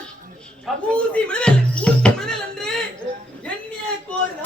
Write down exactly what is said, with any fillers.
ஊசி விடுதல் ஊசி விடுதல் என்று எண்ணிய கோர்